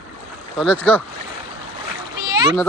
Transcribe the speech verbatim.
So let's go. Doon na